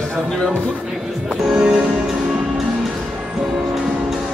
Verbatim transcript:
Bienvenue à vous.